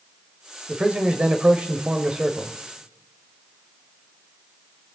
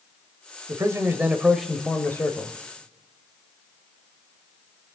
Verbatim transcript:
The prisoners then approached and formed a circle.